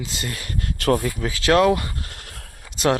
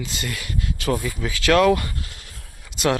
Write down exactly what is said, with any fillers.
Człowiek by chciał. Co